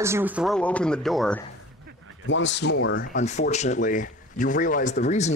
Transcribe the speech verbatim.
As you throw open the door, once more, unfortunately, you realize the reason